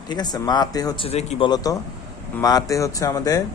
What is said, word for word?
ঠিক আছে, মাতে হচ্ছে যে কি বলতো, মাতে হচ্ছে আমাদের